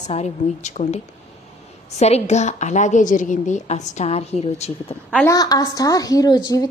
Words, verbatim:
సారి ఊహించుకోండి. సరిగ్గా అలాగే జరిగింది ఆ స్టార్ హీరో జీవితం. అలా ఆ స్టార్ హీరో జీవితం